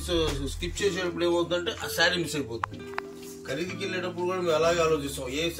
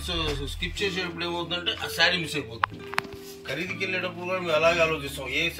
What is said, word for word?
Skip చేసేటప్పుడు ఏమవుతుందంటే ఆ శారీ మిస్ అయిపోతుంది. ఖరీదుకి వెళ్ళేటప్పుడు కూడా మేము అలాగే ఆలోచిస్తాం, ఏ